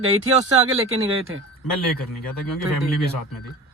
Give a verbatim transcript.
गई थी, उससे आगे लेके नहीं गए थे? मैं लेकर नहीं गया था क्योंकि फैमिली भी साथ में थी।